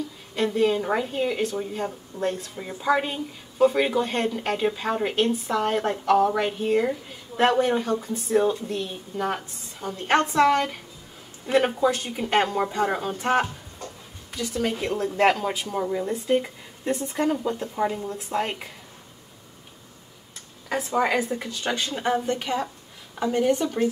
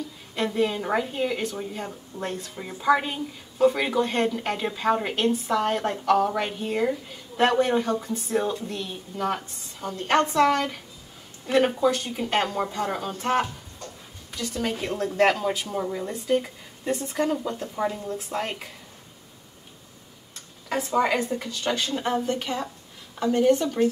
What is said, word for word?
And then right here is where you have lace for your parting. Feel free to go ahead and add your powder inside, like all right here. That way it'll help conceal the knots on the outside. And then of course you can add more powder on top just to make it look that much more realistic. This is kind of what the parting looks like. As far as the construction of the cap, um, it is a breathable